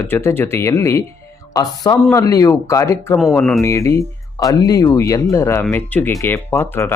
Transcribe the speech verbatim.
ಜೊತೆ ಜೊತೆಯಲ್ಲಿ ಅಸ್ಸಾಂನಲ್ಲಿಯೂ ಕಾರ್ಯಕ್ರಮವನ್ನು ನೀಡಿ ಅಲ್ಲಿಯೂ ಎಲ್ಲರ ಮೆಚ್ಚುಗೆಗೆ ಪಾತ್ರರಾದರು.